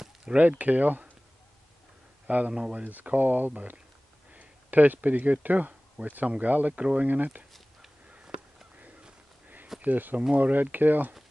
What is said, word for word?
red kale. I don't know what it's called, but it tastes pretty good too, with some garlic growing in it. Here's some more red kale.